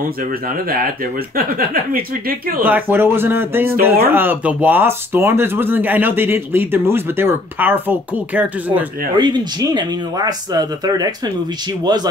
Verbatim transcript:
There was none of that. There was none of that. I mean, it's ridiculous. Black Widow wasn't a thing. Storm, uh, the Wasp, Storm. There wasn't. I know they didn't lead their movies, but they were powerful, cool characters in there. Yeah. Or even Jean. I mean, in the last, uh, the third X-Men movie, she was like.